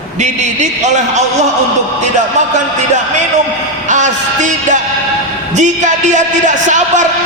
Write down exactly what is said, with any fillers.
dididik oleh Allah untuk tidak makan, tidak minum, as tidak. Jika dia tidak sabar